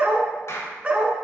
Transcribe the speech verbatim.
(no speech)